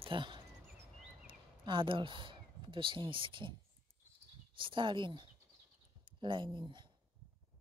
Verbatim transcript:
To Adolf Wyszyński, Stalin, Lenin.